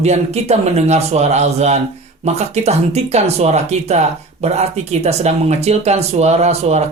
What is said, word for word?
kemudian kita mendengar suara azan, maka kita hentikan suara kita, berarti kita sedang mengecilkan suara-suara